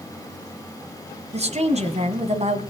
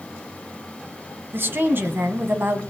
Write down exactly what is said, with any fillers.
The stranger then, with a loud